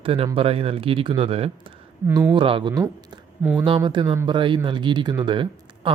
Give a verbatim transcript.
നമ്പറായി നൽകിയിരിക്കുന്നത് നൂറാകുന്നു. മൂന്നാമത്തെ നമ്പറായി നൽകിയിരിക്കുന്നത്